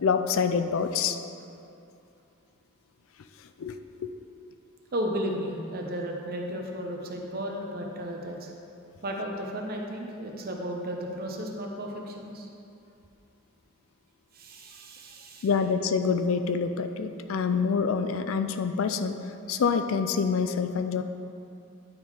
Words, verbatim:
lopsided birds. Oh, believe me, uh, there are plenty of uh, website call, but uh, that's part of the fun. I think it's about uh, the process, not perfections. Yeah, that's a good way to look at it. I'm more on an hands-on person, so I can see myself enjoy.